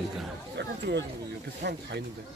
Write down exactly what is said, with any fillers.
그러니까. 셀카트로 가지고 옆에 사람 다 있는데.